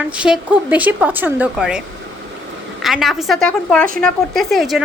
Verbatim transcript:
সে খুব বেশি পছন্দ করে। আর নাফিসা তো এখন পড়াশোনা করতেছে, এই জন্য